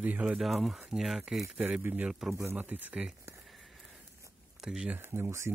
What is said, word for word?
vyhledám nějaký, který by měl problematický. Takže nemusím